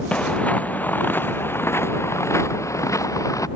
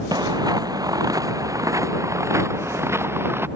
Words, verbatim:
(no speech)